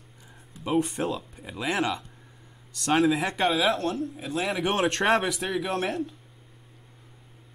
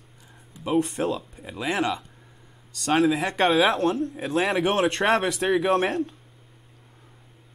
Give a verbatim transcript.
Bo Phillip, Atlanta. Signing the heck out of that one. Atlanta going to Travis. There you go, man.